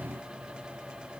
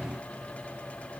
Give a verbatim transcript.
(no speech)